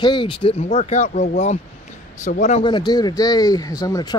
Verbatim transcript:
cage didn't work out real well. So what I'm going to do today is I'm going to try